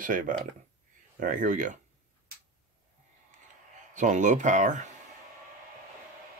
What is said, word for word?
say about it. All right, here we go. It's on low power.